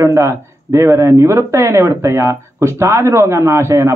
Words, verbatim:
ದೇವರ ನಿವೃತ್ತಯ ನಿವೃತ್ತಯ ಕುಷ್ಠಾದಿ ರೋಗ ನಾಶಯನ